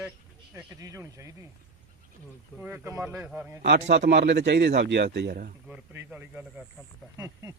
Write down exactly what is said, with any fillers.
ਇੱਕ ਚੀਜ਼ ਹੋਣੀ ਚਾਹੀਦੀ ਕੋਈ ਇੱਕ ਮਰਲੇ ਸਾਰੀਆਂ ਅੱਠ ਸੱਤ ਮਰਲੇ ਤੇ ਚਾਹੀਦੇ ਸਬਜ਼ੀ ਵਾਸਤੇ ਯਾਰ। ਗੁਰਪ੍ਰੀਤ ਵਾਲੀ ਗੱਲ ਕਰਦਾ ਪਤਾ